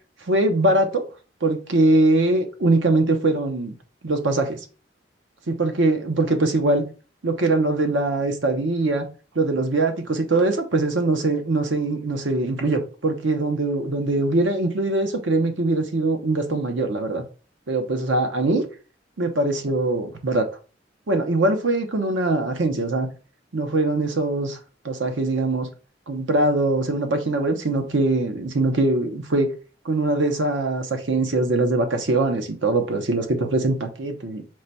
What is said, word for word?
Fue barato porque únicamente fueron los pasajes. Sí, porque, porque pues igual lo que era lo de la estadía, lo de los viáticos y todo eso, pues eso no se, no se, no se incluyó. Porque donde, donde hubiera incluido eso, créeme que hubiera sido un gasto mayor, la verdad. Pero pues, o sea, a mí me pareció barato. Bueno, igual fue con una agencia, o sea, no fueron esos pasajes, digamos, comprados en una página web, sino que, sino que fue con una de esas agencias de las de vacaciones y todo, pero así los que te ofrecen paquete